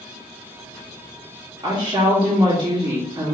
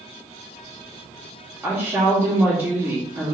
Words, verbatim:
I shall do my duty and